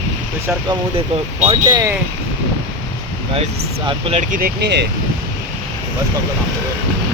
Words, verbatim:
तुषार का मुंह देखो, कॉन्टेंट गाइस, आपको लड़की देखनी है बस पकड़ो।